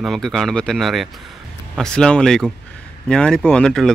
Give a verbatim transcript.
നമുക്ക് കാണുമ്പോൾ തന്നെ അറിയാം. അസ്സലാമു അലൈക്കും. ഞാനിപ്പോൾ വന്നിട്ടുള്ളത്